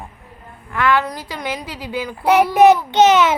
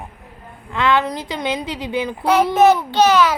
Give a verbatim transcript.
আর উনি তো মেহেন্দি দিবেন খুব